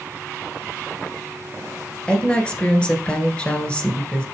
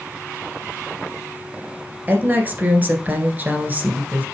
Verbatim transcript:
Edna experienced a panic jealousy because